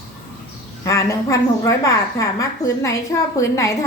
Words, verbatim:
ค่ะ หนึ่งพันหกร้อย บาทค่ะมักผืนไหนชอบผืนไหน